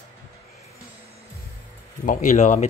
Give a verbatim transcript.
Bóng i lờ ba mươi